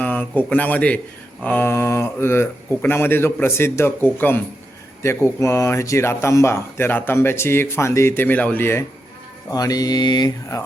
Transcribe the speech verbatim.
कोकणामध्ये कोकणामध्ये जो प्रसिद्ध कोकम, त्या कोक ह्याची रातांबा, त्या रातांब्याची एक फांदी इथे मी लावली आहे. आणि